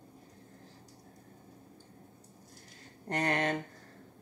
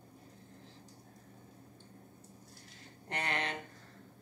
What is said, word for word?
And